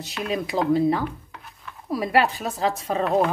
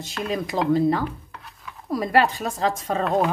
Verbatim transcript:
هادشي اللي مطلوب منا، ومن بعد خلاص غتفرغوها